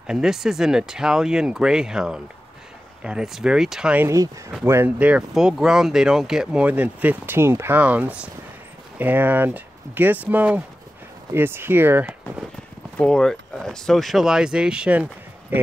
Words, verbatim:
And this is an Italian Greyhound. And it's very tiny. When they're full grown, they don't get more than fifteen pounds. And Gizmo is here for uh, socialization